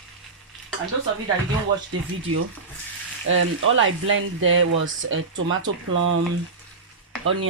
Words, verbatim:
And those of you that didn't watch the video, um all I blend there was a tomato, plum, onion,